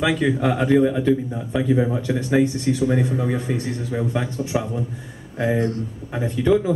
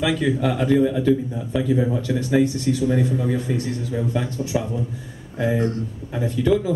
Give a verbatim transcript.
Thank you, uh, I really, I do mean that, thank you very much, and it's nice to see so many familiar faces as well. Thanks for travelling, um, and if you don't know